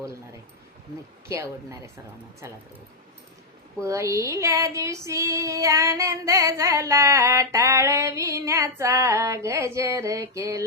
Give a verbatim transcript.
बोलणार आहे, नक्की आवडणार आहे सर्वांना. चला तर पहिल्या दिवशी आनंद झाला, टाळविण्याचा गजर केला.